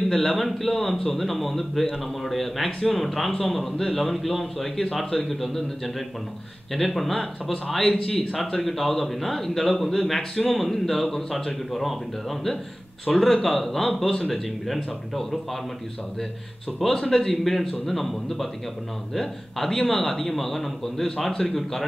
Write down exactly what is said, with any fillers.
இந்த eleven kilo ohms வந்து நம்ம வந்து நம்மளுடைய மேக்ஸिमम நம்ம டிரான்ஸ்ஃபார்மர் வந்து eleven kilo ohms வரைக்கும் ஷார்ட் சர்க்யூட் வந்து வந்து ஜெனரேட் பண்ணோம். ஜெனரேட் பண்ணா சப்போஸ் ஆயிடுச்சு ஷார்ட் சர்க்யூட் ஆகுது அப்படினா இந்த அளவுக்கு வந்து மேக்ஸिमम வந்து இந்த அளவுக்கு வந்து ஷார்ட் சர்க்யூட் வரும் அப்படின்றது தான் வந்து சொல்றதுக்காக தான் பெர்சன்டேஜ் இம்பிடன்ஸ் அப்படின்ற ஒரு ஃபார்மட் யூஸ் ஆகுது. ஸோ பெர்சன்டேஜ் இம்பிடன்ஸ் வந்து நம்ம வந்து பாத்தீங்க அப்படின்னா வந்து அதிகமாக அதிகமாக நமக்கு வந்து ஷார்ட் சர்க்யூட் கரண்ட்